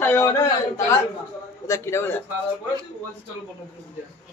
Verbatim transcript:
তাই ওরে ওটা কি রে ওটা খাওয়ার পরে তুই বলছিস চলো বন্ধ করে